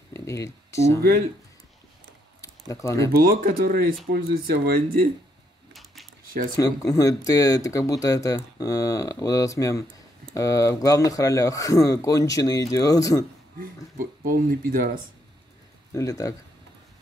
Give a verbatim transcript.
Или уголь. Докладная... Блок, который используется в Энди. Сейчас. Ну, ты, ты как будто это, э, вот этот мем, э, в главных ролях конченый идиот. Полный пидорас. Или так.